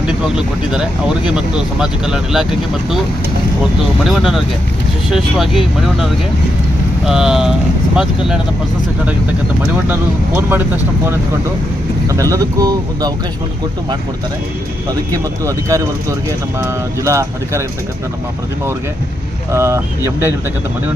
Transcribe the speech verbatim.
ಖಂಡಿತವಾಗ್ಲೂ ಕೊಟ್ಟಿದ್ದಾರೆ. ಅವರಿಗೆ ಮತ್ತು ಸಮಾಜ ಕಲ್ಯಾಣ ಇಲಾಖೆಗೆ ಮತ್ತು ಮತ್ತು ಮಣಿವಣ್ಣನವರಿಗೆ ವಿಶೇಷವಾಗಿ ಮಣಿವಣ್ಣನವರಿಗೆ ಸಮಾಜ ಕಲ್ಯಾಣದ ಪರ್ಸನಲ್ ಸೆಕ್ರೆಟರಿ ಆಗಿರ್ತಕ್ಕಂಥ ಮಣಿವಣ್ಣರು ಫೋನ್ ಮಾಡಿದ ತಕ್ಷಣ ಫೋನ್ ಎತ್ಕೊಂಡು ನಮ್ಮೆಲ್ಲದಕ್ಕೂ ಒಂದು ಅವಕಾಶವನ್ನು ಕೊಟ್ಟು ಮಾಡಿಕೊಡ್ತಾರೆ. ಅದಕ್ಕೆ ಮತ್ತು ಅಧಿಕಾರಿ ವರ್ಗದವರಿಗೆ, ನಮ್ಮ ಜಿಲ್ಲಾ ಅಧಿಕಾರಿ ಆಗಿರ್ತಕ್ಕಂಥ ನಮ್ಮ ಪ್ರತಿಮಾ ಅವರಿಗೆ, ಎಮ್ ಡಿ ಆಗಿರ್ತಕ್ಕಂಥ ಮಣಿವಣ್ಣ